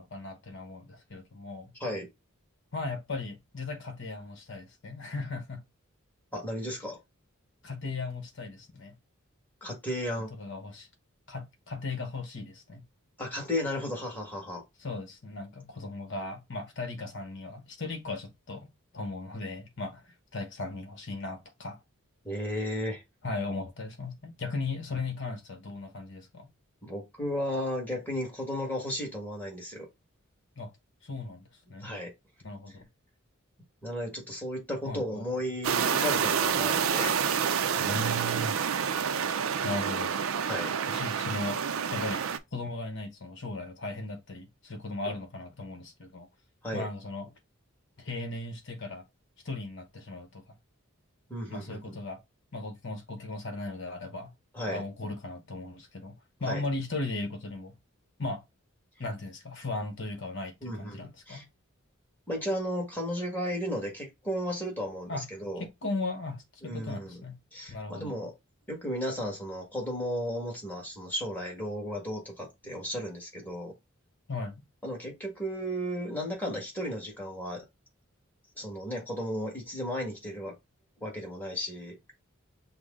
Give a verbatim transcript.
かなっていうのは思うんですけれども、はい。まあやっぱり絶対家庭案をしたいですね。あ、何ですか？家庭案をしたいですね。家庭案。とかが欲しい。か、家庭が欲しいですね。あ、家庭、なるほど。はははは。そうですね。なんか子供が、まあ二人か三人は、一人っ子はちょっとと思うので、まあ二人か三人欲しいなとか、ええ、はい、思ったりしますね。逆にそれに関してはどんな感じですか？僕は逆に子供が欲しいと思わないんですよ。あ、そうなんですね。はい。なるほど。なのでちょっとそういったことをはいは思い浮かべたことがなくて。い。うーん、なるほど。はい。私、その、やっぱり子供がいないとその将来は大変だったりすることもあるのかなと思うんですけれど、まあなんはい。かその、定年してから一人になってしまうとか、うん、うん、まあそういううん、うん。ことが、まあご結婚、ご結婚されないのであれば、まあはい。起こるかなと思うんですけど、まああんまはい。り一人でいることにも、まあ、なんていうんですか、不安というかはないっていううん、感じなんうん。ですか？まあ一応あの、彼女がいるので結婚はするとは思うんですあ、けど、結婚は、あ、そういうことなんですうん。ね。なるほど。まあでも、よく皆さんその子供を持つのはその将来老後はどうとかっておっしゃるんですけど、はい。あの結局、なんだかんだ一人の時間は、そのね、子供もいつでも会いに来てるわ、わけでもないし、